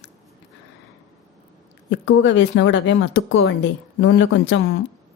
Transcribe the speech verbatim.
ఎక్కువగా వేసినా కూడా అవే అతుక్కోవండి. నూనెలో కొంచెం